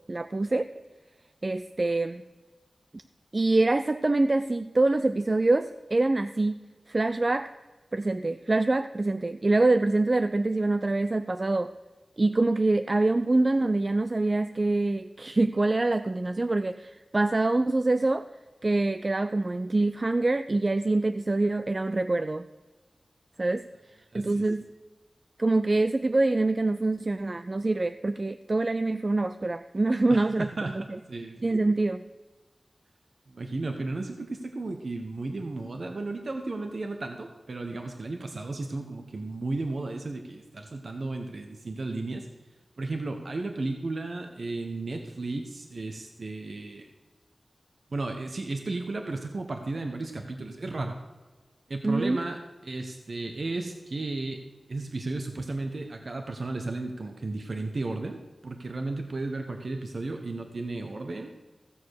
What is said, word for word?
la puse. Este, y era exactamente así, todos los episodios eran así, flashback, presente, flashback, presente, y luego del presente de repente se iban otra vez al pasado, y como que había un punto en donde ya no sabías qué, qué, cuál era la continuación, porque pasaba un suceso que quedaba como en cliffhanger, y ya el siguiente episodio era un recuerdo, ¿sabes? Así es. Entonces, como que ese tipo de dinámica no funciona, no sirve, porque todo el anime fue una basura, una, una basura totalmente Sí, sin sí. sentido. Imagino, pero no sé por qué está como que muy de moda. Bueno, ahorita últimamente ya no tanto, pero digamos que el año pasado sí estuvo como que muy de moda eso de que estar saltando entre distintas líneas. Por ejemplo, hay una película en Netflix, este... Bueno, eh, sí, es película, pero está como partida en varios capítulos. Es raro. El Ujú. problema este, es que esos episodios supuestamente a cada persona le salen como que en diferente orden, porque realmente puedes ver cualquier episodio y no tiene orden.